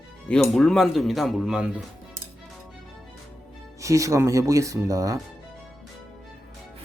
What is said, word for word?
이거 물만두입니다. 물만두. 시식 한번 해보겠습니다.